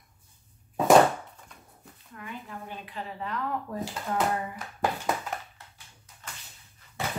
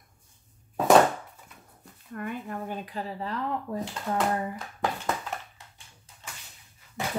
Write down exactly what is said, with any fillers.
All right, now we're going to cut it out with our